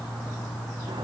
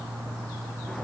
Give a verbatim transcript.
(no speech)